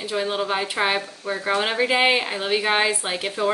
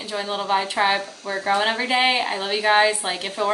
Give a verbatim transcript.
and join the Little Vi tribe. We're growing every day. I love you guys. Like, if it weren't